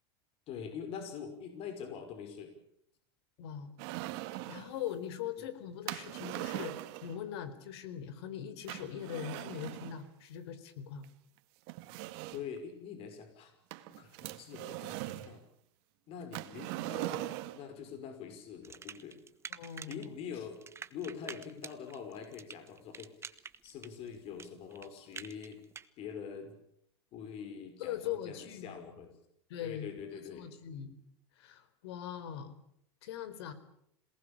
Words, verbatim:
对，因为那时我一那一整晚我都没睡。哇，然后你说最恐怖的事情就是你问了，就是你和你一起守夜的人都没有听到，是这个情况。对，你你在想啊，可能是那你没听到，那就是那回事了，对不对？你哦，你有，如果他有听到的话，我还可以假装说，哎，是不是有什么属于别人故意假恶作装这样子吓剧，我们？对对对，对对对恶作对。剧。哇，这样子啊。